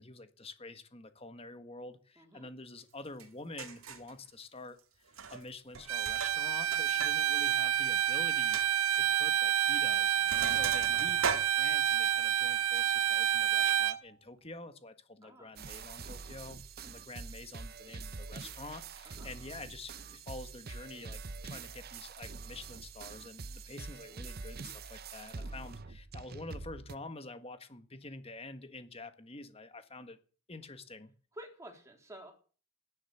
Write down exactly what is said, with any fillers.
He was like disgraced from the culinary world. Mm-hmm. And then there's this other woman who wants to start a Michelin star restaurant, but she doesn't really have the ability to cook like he does. So they meet in France and they kind of join forces to open a restaurant in Tokyo. That's why it's called Le Grand Maison Tokyo. And Le Grand Maison is the name of the restaurant. And yeah, it just follows their journey, like trying to get these like Michelin stars, and the pacing is like really good and stuff like that. And I found that was one of the first dramas I watched from beginning to end in Japanese, and I, I found it interesting. Quick question. So